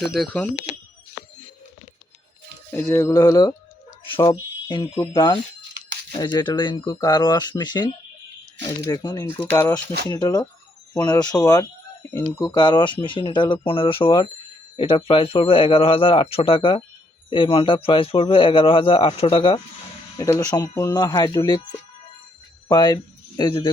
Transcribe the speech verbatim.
দেখুন এই যে এগুলো হলো সব ইনকু ব্র্যান্ড। এই যে এটা হলো ইনকু কার ওয়াশ মেশিন। এই যে দেখুন ইনকু কার ওয়াশ মেশিন, এটা হলো পনেরোশো ওয়াট। ইনকু কার ওয়াশ মেশিন এটা হলো পনেরোশো ওয়াট। এটা প্রাইস পড়বে এগারো হাজার আটশো টাকা। এই মালটার প্রাইস পড়বে এগারো হাজার আটশো টাকা। এটা হলো সম্পূর্ণ হাইড্রোলিক পাইপ। এই যে